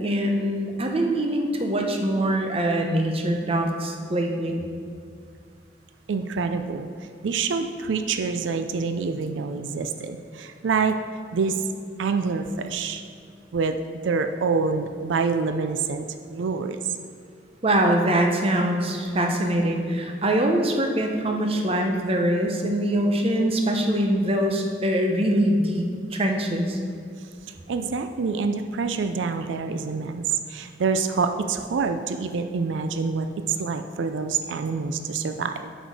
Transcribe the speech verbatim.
And I've been meaning to watch more uh, nature docs lately. Incredible. They showed creatures I didn't even know existed, like this anglerfish with their own bioluminescent lures. Wow, that sounds fascinating. I always forget how much life there is in the ocean, especially in those uh, really deep trenches. Exactly, and the pressure down there is immense. There's ho- it's hard to even imagine what it's like for those animals to survive.